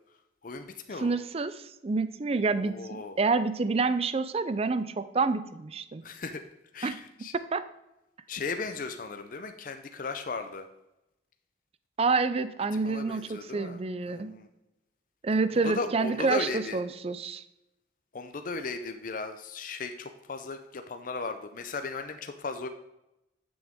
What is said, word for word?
Oyun bitmiyor mu? Sınırsız, bitmiyor. Ya bit Oo. eğer bitebilen bir şey olsaydı ben onu çoktan bitirmiştim. Ş şeye benziyor sanırım değil mi? Candy Crush vardı. A, evet, Bir tık ona annelerin o çok benziyor değil mi? sevdiği. Hımm. Evet, Onda evet, da Candy onda da Crush da öyleydi. sonsuz. Onda da öyleydi biraz. Şey, çok fazla yapanlar vardı. Mesela benim annem çok fazla